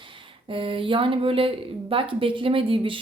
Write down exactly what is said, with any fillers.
Yani böyle belki beklemediği bir